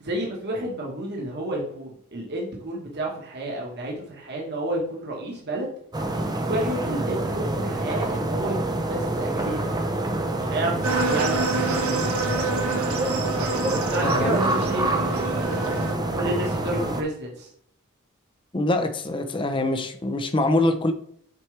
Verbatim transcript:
زي ما في واحد مولود اللي هو يكون الاند جول بتاعه في الحياه او نهايته في الحياه ان هو يكون رئيس بلد، في واحد الاند جول في الحياه ان هو يكون بس اجنبي هيعرف كل الناس يقدروا يكونوا بريزيدنتس. لا اتس هي مش مش معموله لكل